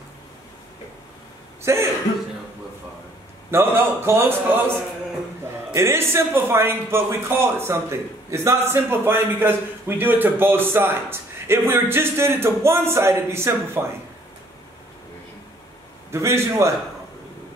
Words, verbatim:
Say it. Simplify. No, no, close, close. It is simplifying, but we call it something. It's not simplifying because we do it to both sides. If we were just did it to one side, it'd be simplifying. Division what?